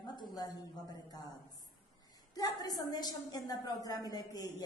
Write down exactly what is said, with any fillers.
വബറകാതുഹു. രാത്രി സന്ദേശം എന്ന പ്രോഗ്രാമിലേക്ക്